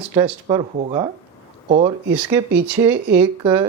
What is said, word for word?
test पर होगा और इसके पीछे एक